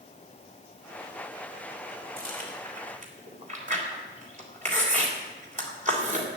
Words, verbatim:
(no speech)